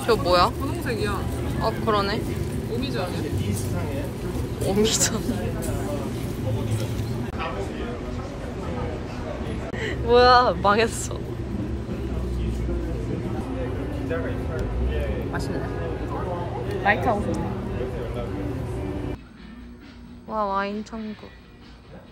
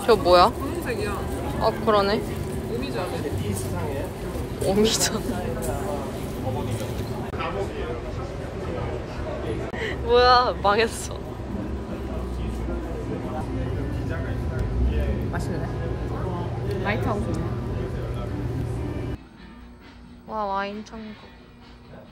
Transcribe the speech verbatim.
저 뭐야? 분홍색이야. 아 그러네. 오미자네. 오미자. 뭐야 망했어. 맛있네. 라이트하고 좋네. 와 와인 천국.